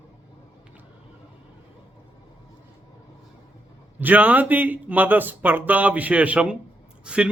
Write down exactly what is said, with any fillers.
ജാതി മത സ്പർദ്ധാവിശേഷം